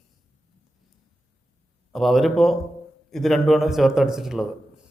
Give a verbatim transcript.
അപ്പോൾ അവരിപ്പോൾ ഇത് രണ്ടുമാണ് ചേർത്ത് അടിച്ചിട്ടുള്ളത്.